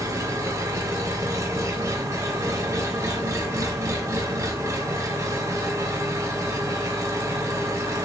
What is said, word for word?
(no speech)